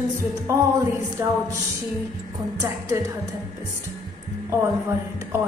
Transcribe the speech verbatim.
With all these doubts, she contacted her therapist, all worried, all